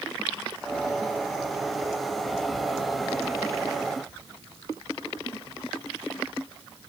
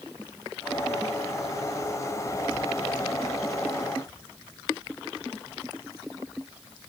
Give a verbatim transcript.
(no speech)